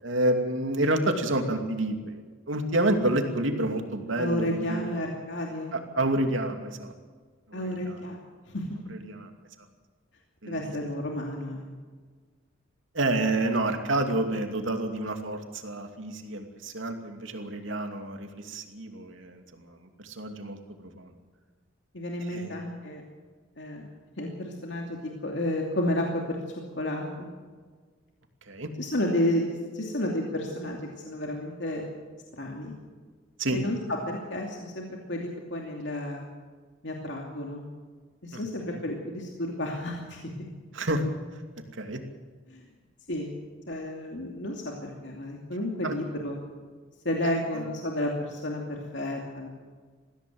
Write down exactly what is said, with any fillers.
Ehm, in realtà ci son tanti libri. Ultimamente ho letto un libro molto bello di Aureliano e Arcadio? A Aureliano, esatto, Aureliano, Aurelia Aureliano, esatto, Deve essere bellissimo. un romano, eh. Eh, no, Arcadio vabbè è dotato di una forza fisica impressionante, invece Aureliano riflessivo e insomma un personaggio molto profondo. Mi viene in mente Ehm anche, ehm, il personaggio di co ehm, Come l'acqua per il cioccolato. Ci Okay. sono dei s ci sono dei personaggi che sono veramente strani e non Sì. so perché son sempre quelli che poi nel mi attraggono e son sempre Okay. quelli più disturbati. Okay. Sì, cioè non so perché, ma in qualunque Ma libro se leggo, non so, della persona perfetta